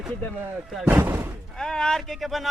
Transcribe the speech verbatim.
Iki deme kar. Erkek bana